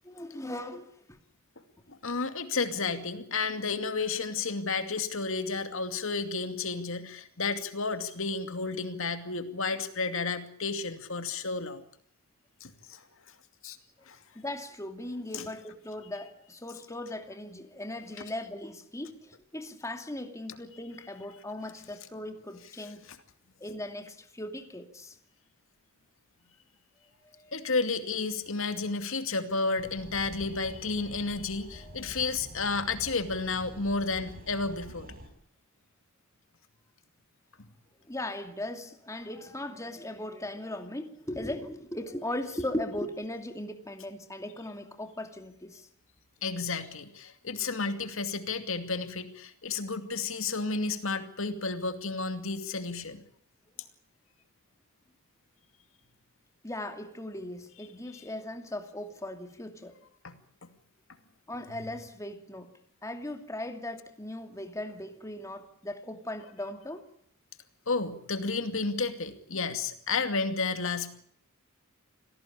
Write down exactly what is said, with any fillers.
Uh, it's exciting, and the innovations in battery storage are also a game changer. That's what's being holding back wi- widespread adaptation for so long. That's true. Being able to store the so store that energy, energy reliably is key. It's fascinating to think about how much the story could change in the next few decades. It really is. Imagine a future powered entirely by clean energy. It feels uh, achievable now more than ever before. Yeah, it does. And it's not just about the environment, is it? It's also about energy independence and economic opportunities. Exactly. It's a multifaceted benefit. It's good to see so many smart people working on these solutions. Yeah, it truly is. It gives you a sense of hope for the future. On a less weight note, have you tried that new vegan bakery not that opened downtown? Oh, the Green Bean Cafe. Yes, I went there last